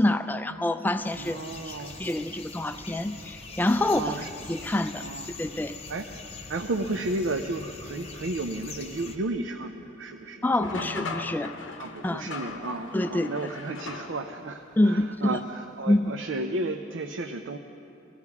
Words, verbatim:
哪儿了，然后发现是《吸血人》这个动画片，然后我们去看的。对对对。哎哎，会不会是那个就很很有名那个优优一唱的？是不是？哦，不是不是。嗯。是啊。对对对。我可能记错了。嗯。啊，我我是因为这确实东。